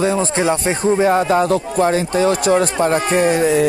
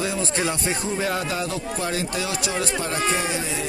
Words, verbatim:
Vemos que la FEJUVE ha dado cuarenta y ocho horas para que... Eh,